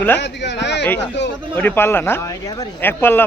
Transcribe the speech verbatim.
ওটি পাল্লা না, এক পাল্লা